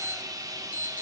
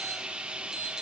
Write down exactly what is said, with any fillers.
(no speech)